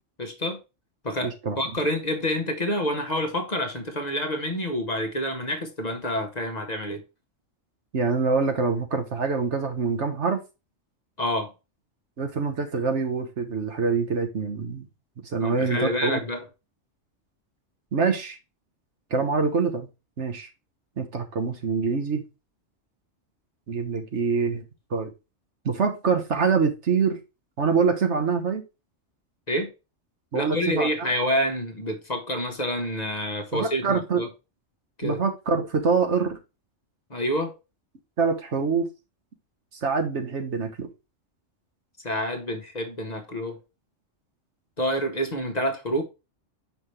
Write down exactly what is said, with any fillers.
قشطة؟ فخ قشطة. فكّر أن ابدأ أنت كده وأنا هاحاول أفكّر عشان تفهم اللعبة منّي، وبعد كده لمّا نعكس تبقى أنت فاهم هتعمل إيه. يعني أنا أقول لك أنا بافكّر في حاجة من كذا من كام حرف. آه. افرض أنا طلعت غبي وافرض الحاجة دي طلعت من ما أنت ثانوية من خلِّ تلات بالك حروف. بقى. ماشي. كلام عربي كلّه طيب، ماشي. نفتح القاموس الإنجليزي. نجيب لك إيه، طيب. بافكّر في حاجة بتطير، هو أنا باقول لك صفة عنها طيب؟ إيه؟ لأ باقول لك قُل لي صفة هي عنها؟ حيوان، بتفكّر مثلًا في وسيلة بافكّر في مواصلات، كده. بافكّر في طائر أيوه. تلات حروف، ساعات بنحب ناكله. ساعات بنحب ناكله. طائر اسمه من تلات حروف؟